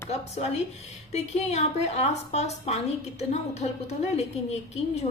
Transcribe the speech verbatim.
Cups वाली। देखिए यहाँ पे आसपास पानी कितना उथल पुथल है, लेकिन ये किंग जो